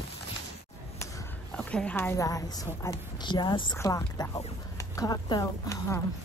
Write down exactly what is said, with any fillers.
Okay, hi guys. So I just clocked out. Clocked out um,